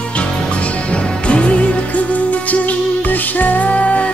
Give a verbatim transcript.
Bir kıvılcım düşer